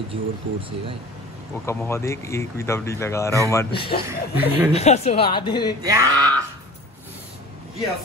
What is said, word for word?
जोर तोड़ से गए वो कम हो देख एक भी दम नहीं लगा रहा मन स्वाद है।